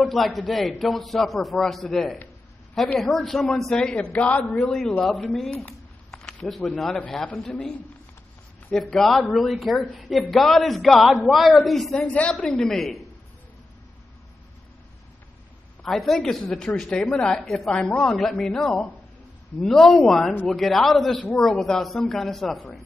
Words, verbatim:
look like today, don't suffer for us today. Have you heard someone say, if God really loved me, this would not have happened to me? If God really cared, if God is God, why are these things happening to me? I think this is a true statement. I, if I'm wrong, let me know. No one will get out of this world without some kind of suffering.